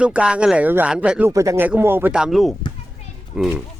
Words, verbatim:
ตรงกลางกันแหละหลานไปลูกไปทางไหนก็มองไปตามลูกอืม